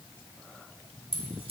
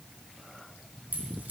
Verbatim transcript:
(no speech)